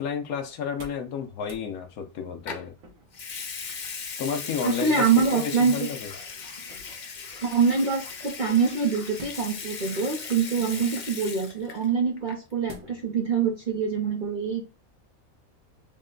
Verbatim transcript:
Online class ছাড়া মানে একদম হয়ই না সত্যি বলতে গেলে। তোমার কি অনলাইন ক্লাস আমার অফলাইন অনলাইন ক্লাস করতে আমি আসলে দুটোতেই কমফোর্টেবল, কিন্তু আমি তোমাকে কি বলি আসলে অনলাইনে ক্লাস করলে একটা সুবিধা হচ্ছে গিয়ে যে মনে করো এই